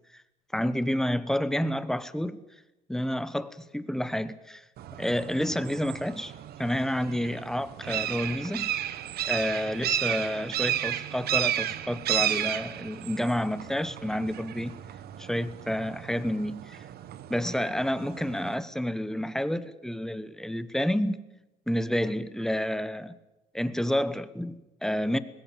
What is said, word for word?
فعندي بما يقارب يعني أربع شهور اللي أنا أخطط فيه كل حاجة. آه لسه الفيزا ما طلعتش، فأنا هنا عندي عائق اللي هو الفيزا. آه لسه شوية توثيقات، ورق توثيقات تبع الجامعة ما طلعش، فأنا عندي برضه شوية آه حاجات من دي. بس أنا ممكن أقسم المحاور البلاننج بالنسبة لي لانتظار آه من